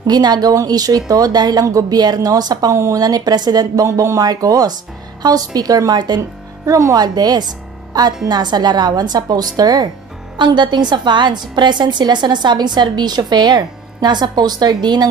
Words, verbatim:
Ginagawang issue ito dahil ang gobyerno sa pangunguna ni President Bongbong Marcos, House Speaker Martin Romualdez at nasa larawan sa poster. Ang dating sa fans, present sila sa nasabing serbisyo fair. Nasa poster din ng